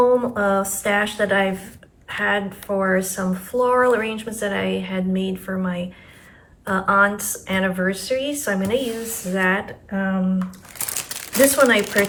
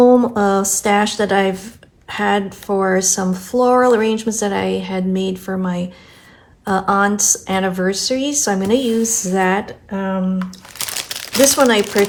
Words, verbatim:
A stash that I've had for some floral arrangements that I had made for my uh, aunt's anniversary, so I'm going to use that. Um, this one I purchased